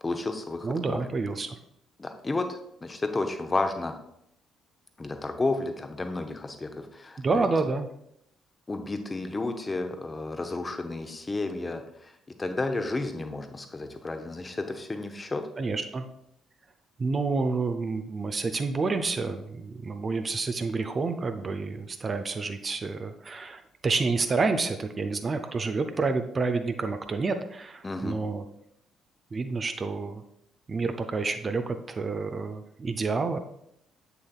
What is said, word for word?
Получился Ну выход в да, море. появился. Да. И вот, значит, это очень важно для торговли, там, для многих аспектов. Да, да, Ведь да. убитые люди, э, разрушенные семьи и так далее, жизни, можно сказать, украдены. Значит, это все не в счет? Конечно. Но м, мы с этим боремся. Мы боремся с этим грехом, как бы, и стараемся жить. э, Точнее, не стараемся, это я не знаю, кто живет правед- праведником, а кто нет. Мгм. Но видно, что мир пока еще далек от э, идеала.